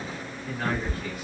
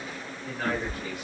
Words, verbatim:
In either case.